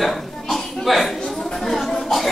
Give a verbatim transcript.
喂。